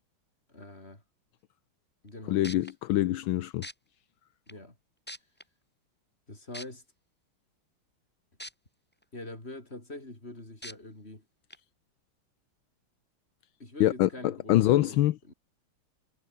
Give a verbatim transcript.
Äh, Kollege, Kollege Schneeschuh. Ja. Das heißt, ja, da wird tatsächlich, würde sich ja irgendwie. Ich würde Ja, jetzt keinen großen ansonsten.